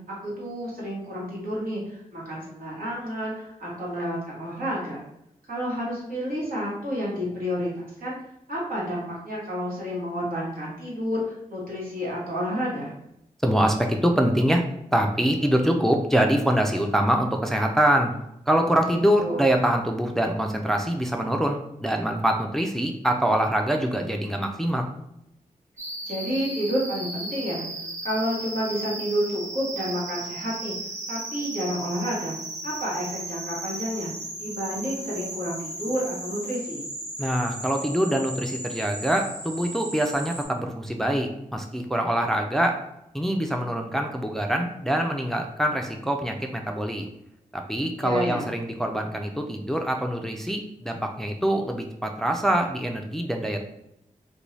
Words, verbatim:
Aku itu sering kurang tidur nih, makan sembarangan, atau melewatkan olahraga. Kalau harus pilih satu yang diprioritaskan, apa dampaknya kalau sering mengorbankan tidur, nutrisi, atau olahraga? Semua aspek itu penting ya, tapi tidur cukup jadi fondasi utama untuk kesehatan. Kalau kurang tidur, Betul. daya tahan tubuh dan konsentrasi bisa menurun, dan manfaat nutrisi atau olahraga juga jadi nggak maksimal. Jadi tidur paling penting ya. Kalau cuma bisa tidur cukup dan makan sehat nih, tapi jarang olahraga, apa efek jangka panjangnya dibanding sering kurang tidur atau nutrisi? Nah, kalau tidur dan nutrisi terjaga, tubuh itu biasanya tetap berfungsi baik. Meski kurang olahraga, ini bisa menurunkan kebugaran dan meninggalkan resiko penyakit metabolik. Tapi kalau Ya yang ya. sering dikorbankan itu tidur atau nutrisi, dampaknya itu lebih cepat terasa di energi dan daya.